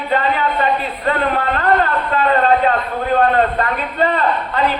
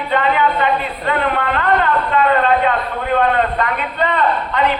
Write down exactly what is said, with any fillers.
जाण्यासाठी सन्मानानं असणारं राजा सुग्रीवानं सांगितलं आणि